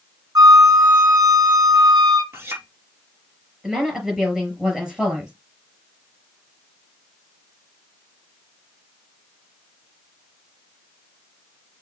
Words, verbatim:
The manner of the building was as follows.